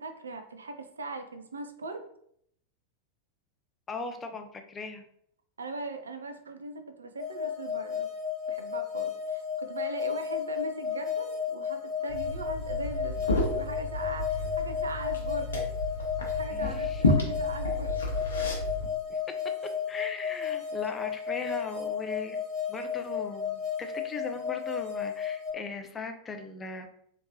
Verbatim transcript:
فاكرة في الحاجة الساعة اللي كان اسمها سبورت؟ اه طبعا فاكراها. انا بقى انا بقى سبورت دي كنت بسافر راس البر، بحبها خالص. كنت بقى الاقي واحد بقى ماسك جردل وحاطط تلج فيه وحاطط ازاز سبورت، حاجة ساعة حاجة ساعة سبورت، حاجة ساعة حاجة ساعة سبورت. لا عارفاها. وبرضو تفتكري زمان برضو آه، ساعة